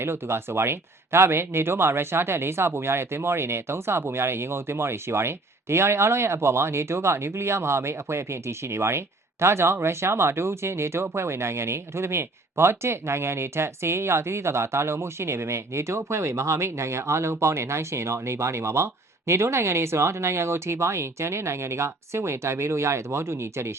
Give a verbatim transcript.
လို့သူကဆိုပါတယ်။ဒါပေမဲ့နေတိုးမှာရုရှားတပ်လေးဆပုံများတဲ့သင်းမောတွေနဲ့သုံးဆပုံများတဲ့ရင်ကုန်သင်းမောတွေရှိပါတယ်။ဒီအရာတွေအားလုံးရဲ့အပေါ်မှာနေတိုးကနျူကလ িয়ার မဟာမိတ်အဖွဲ့အဖြစ်တည်ရှိနေပါတယ်။ဒါကြောင့်ရုရှားမှာတူးချင်းနေတိုးအဖွဲ့ဝင်နိုင်ငံတွေအထူးသဖြင့်ဘော့တစ်နိုင်ငံတွေထက်စီးရတိတိတသာတာလုံမှုရှိနေပေမဲ့နေတိုးအဖွဲ့ဝင်မဟာမိတ်နိုင်ငံအားလုံးပေါင်းနဲ့နှိုင်းယှဉ်တော့နေပါနေမှာပါ။နေတိုးနိုင်ငံတွေဆိုတော့တနိုင်ငံကိုထိပါရင်ကျန်တဲ့နိုင်ငံတွေကစစ်ဝင်တိုက်ပေးလို့ရတဲ့သဘောတူညီချက်တွေ